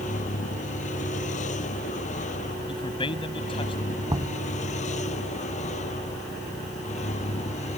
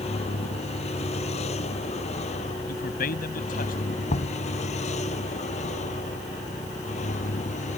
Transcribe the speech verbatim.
He forbade them to touch them.